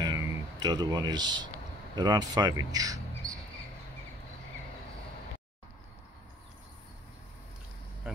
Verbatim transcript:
and the other one is around five inch.